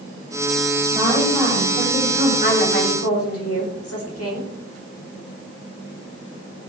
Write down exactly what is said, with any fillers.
Sorry, guys, but we can't have a Chinese calls interview, says the king.